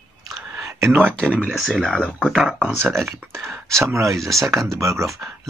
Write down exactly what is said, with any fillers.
النوع الثاني من الأسئلة على القطع answer أجب. summarize the second paragraph.